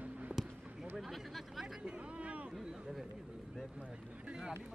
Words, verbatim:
mobile देख